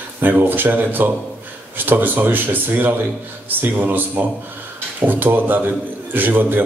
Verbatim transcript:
nego općenito što bismo više svirali, sigurno smo u to da bi život bio